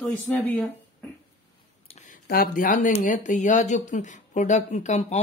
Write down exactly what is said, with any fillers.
तो इसमें भी है। तो आप ध्यान देंगे तो यह जो प्रोडक्ट कंपाउंड